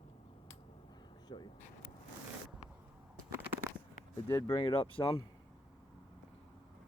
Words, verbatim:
Show you. It did bring it up some.